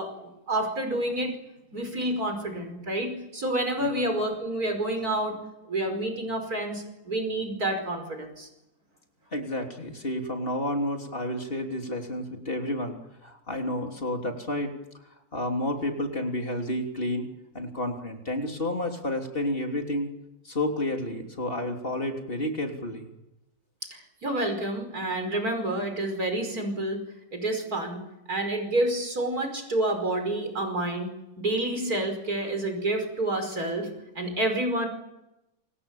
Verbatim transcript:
after doing it we feel confident, right? So whenever we are working, we are going out, we are meeting our friends, we need that confidence. Exactly. See, from now onwards, I will share these lessons with everyone I know. So that's why uh, more people can be healthy, clean, and confident. Thank you so much for explaining everything so clearly. So I will follow it very carefully. You're welcome. And remember, it is very simple, it is fun, and it gives so much to our body, our mind. Daily self care is a gift to ourselves and everyone